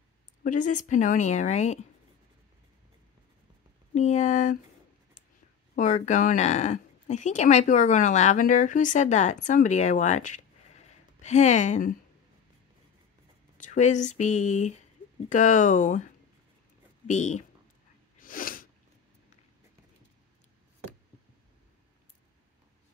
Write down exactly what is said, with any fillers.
What is this? Pannonia, right? Nia. Orgona. I think it might be Orgona lavender. Who said that? Somebody I watched. Pen. Twisby. Go. B.